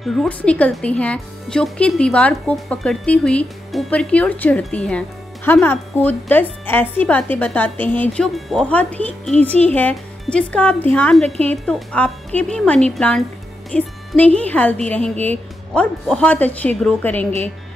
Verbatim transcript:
Roots निकलती हैं जो कि दीवार को पकड़ती हुई ऊपर की ओर चढ़ती हैं। हम आपको दस ऐसी बातें बताते हैं जो बहुत ही इजी है, जिसका आप ध्यान रखें तो आपके भी मनी प्लांट इतने ही हेल्दी रहेंगे और बहुत अच्छे ग्रो करेंगे।